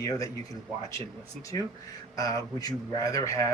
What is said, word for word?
video that you can watch and listen to? Uh, would you rather have